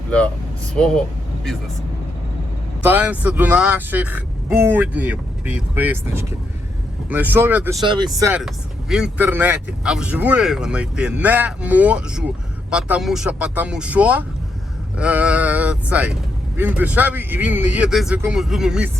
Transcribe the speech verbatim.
для свого бізнесу. Ставимося до наших буднів, підписнички. Знайшов я дешевий сервіс в інтернеті, а вживу я його знайти не можу. Потому що, потому що е, цей, він дешевий і він не є десь в якомусь людному місці.